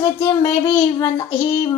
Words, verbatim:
with him, maybe even he